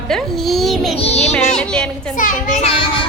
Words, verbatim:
ఈ మ్యామ్ అయితే చెందుతుంది